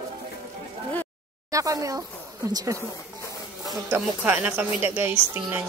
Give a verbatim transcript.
Na kami oh. Magkamukha na kami da guys, tingnan niyo.